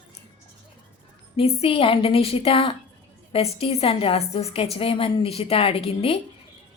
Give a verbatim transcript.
Nissi and Nishita వెస్టీస్ and రాస్తూ sketch వేయమని నిషిత అడిగింది.